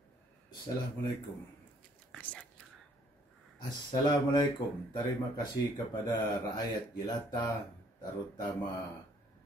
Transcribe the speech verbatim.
Assalamualaikum. Assalamualaikum. Terima kasih kepada rakyat jelata, terutama